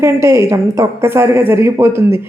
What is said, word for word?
ఎందుకంటే ఇదంతా ఒక్కసారిగా జరిగిపోతుంది.